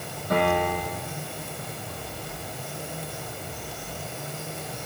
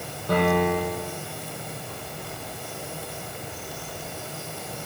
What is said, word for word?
(no speech)